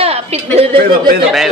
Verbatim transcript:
Pit